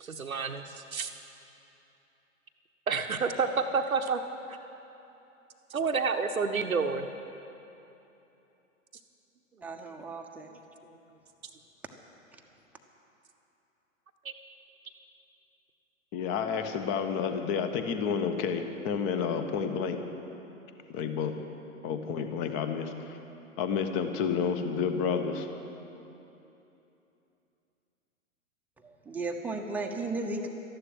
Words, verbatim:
Sister Linus. So what the hell S O G doing? Not home often. Yeah, I asked about him the other day. I think he's doing okay. Him and uh, Point Blank, they both. Oh, Point Blank, I missed. I missed them too. Those some good brothers. Yeah, Point Blank. He knew he could.